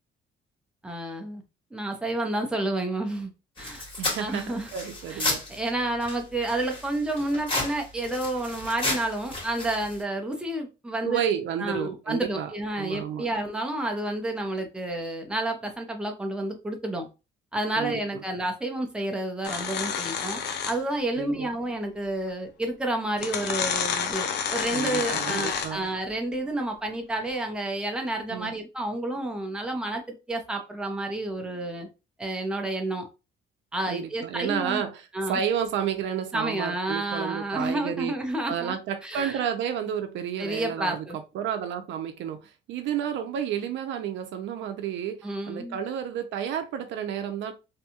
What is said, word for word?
ஆ நான் அசைவம் தான் சொல்லுவேங்க மேம். சரி, சரிங்க. ஏன்னா நமக்கு அதுல கொஞ்சம் முன்ன பின்ன ஏதோ ஒண்ணு மாறினாலும், அந்த அந்த ருசி வந்து சுவை ஆ வந்துரும். வந்துடும். கண்டிப்பா. ஏன்னா ஆமா, ஆமா. எப்படியா இருந்தாலும் அது வந்து நம்மளுக்கு நல்லா பிரசன்டபிளா கொண்டு வந்து குடுத்துடும். அதனால கண்டிப்பா. எனக்கு அந்த அசைவம் செய்றது தான் ரொம்பவும் பிடிக்கும். அதுதான் சரிங்க. எளிமையாவும் எனக்கு இருக்கிற மாரி ஒரு இது. ஒரு ரெண்டு கண்டிப்பா, அ கண்டிப்பா. அ ரெண்டு இது நம்ம பண்ணிட்டாலே அங்க இலை நெறஞ்ச ம். மாரி இருக்கும். அவங்களும் நல்லா மன திருப்தியா சாப்பிடுற மாரி ஒரு அ என்னோட எண்ணம். ஆ இதே கண்டிப்பா. ஏன்னா, சைவம் ஆ சைவம் சமைக்கிறேன்னு சமயம் சாம்பார், புளிக்குழம்பு, காய்கறி அதெல்லாம் கட் பண்றதே வந்து ஒரு பெரிய பெரிய வேல தான். ப்ராசஸ். அதுக்கப்புறம் அதெல்லாம் சமைக்கணும். இதுனா ரொம்ப எளிமை தான். நீங்க சொன்ன மாதிரி அந்த ம். கழுவுறது, தயார்படுத்துற நேரம் தான்